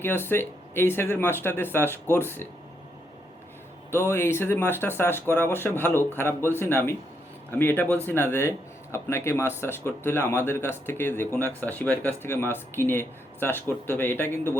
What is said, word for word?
কে হচ্ছে এই সাইজের মাছটাতে চাষ করছে। তো এই সাইজের মাছটা চাষ করা অবশ্যই ভালো, খারাপ বলছি না আমি আমি এটা বলছি না যে আপনাকে মাছ চাষ করতে হলে আমাদের কাছ থেকে যে কোনো এক চাষি ভাইয়ের কাছ থেকে মাছ কিনে চাষ করতে হবে, এটা কিন্তু